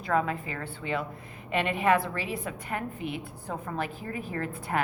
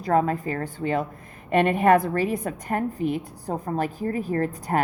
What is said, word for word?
draw my Ferris wheel, and it has a radius of ten feet. So from like here to here, it's ten.